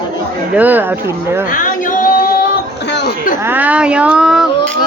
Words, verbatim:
เด้อเอาถิ่นเด้ออ้าวยกอ้าวยก